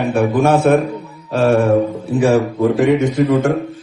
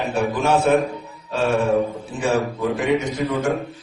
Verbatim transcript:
And uh, Guna sir, uh, இங்க ஒரு பெரிய டிஸ்ட்ரிபியூட்டர்